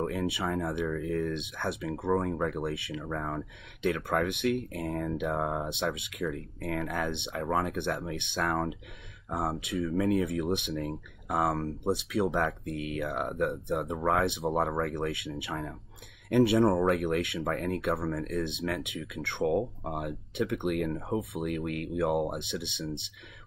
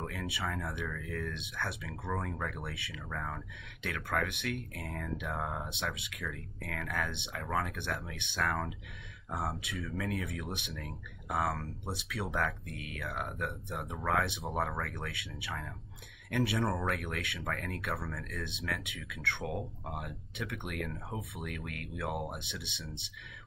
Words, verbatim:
In China, there is has been growing regulation around data privacy and uh, cybersecurity. And as ironic as that may sound um, to many of you listening, um, let's peel back the, uh, the, the, the rise of a lot of regulation in China. In general, regulation by any government is meant to control. Uh, typically, and hopefully, we, we all as citizens